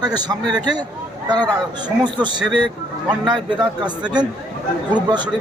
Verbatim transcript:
তাকে সামনে রেখে তারা সমস্ত সেরেক অন্যায় বেদাত কাছ থেকে গুরুদ্বার শরীফ